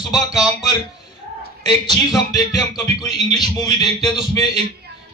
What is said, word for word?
सुबह काम पर एक चीज हम देखते हैं, हम कभी कोई इंग्लिश मूवी देखते हैं तो उसमें एक